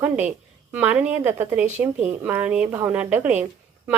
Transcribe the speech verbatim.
लोखंडे, माननीय दत्तात्रय शिंपी, माननीय भावना डगळे,